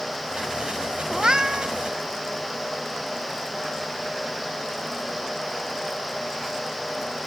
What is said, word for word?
(no speech)